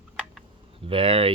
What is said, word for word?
Very